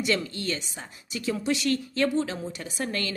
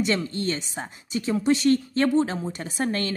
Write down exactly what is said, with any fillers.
jam'iyyarsa. Cikin fushi ya buɗe motar sannan ya